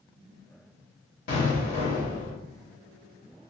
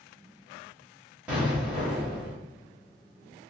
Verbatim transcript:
(no speech)